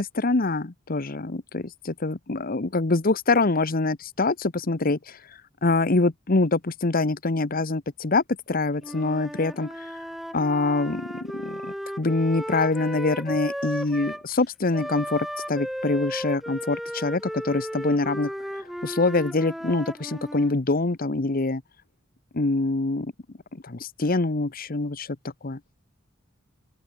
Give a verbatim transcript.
сторона тоже. То есть это, э, как бы с двух сторон можно на эту ситуацию посмотреть. А, и вот, ну, допустим, да, никто не обязан под тебя подстраиваться, но и при этом, ам, как бы неправильно, наверное, и собственный комфорт ставить превыше комфорта человека, который с тобой на равных условиях делит, ну, допустим, какой-нибудь дом там или, м, там стену общую, ну, вот что-то такое.